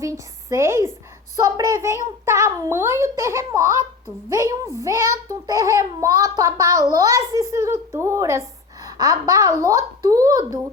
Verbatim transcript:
vinte e seis, sobreveio um tamanho terremoto. Veio um vento, um terremoto, abalou as estruturas, abalou tudo.